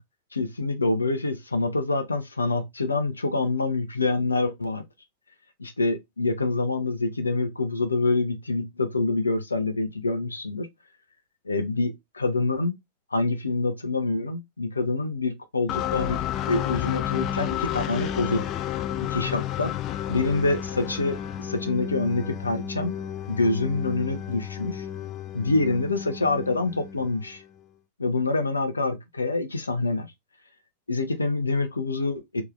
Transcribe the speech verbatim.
Kesinlikle o böyle şey sanata zaten sanatçıdan çok anlam yükleyenler vardır. İşte yakın zamanda Zeki Demirkubuz'a da böyle bir tweet atıldı, bir görselde belki görmüşsündür. Ee, bir kadının, hangi filmde hatırlamıyorum, bir kadının bir koltuktan gökyüzüne bakıyorken iki tane kolu, nişasta. Birinde saçı, saçındaki öndeki perçem gözünün önüne düşmüş. Diğerinde de saçı arkadan toplanmış. Ve bunlar hemen arka arkaya iki sahneler. Zeki Dem- Demirkubuz'u